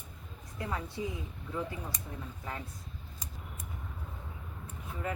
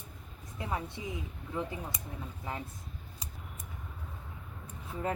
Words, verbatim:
ఇస్తే మంచి గ్రోతింగ్ వస్తుంది మన ప్లాంట్స్. చూడండి